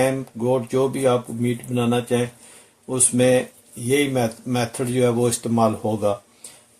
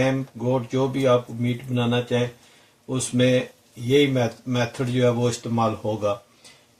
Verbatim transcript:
गोट जो भी आप मीट बनाना चाहें उसमें यही मेथड जो है वो इस्तेमाल होगा।